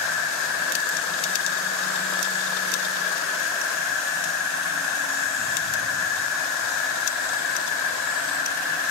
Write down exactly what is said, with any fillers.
(no speech)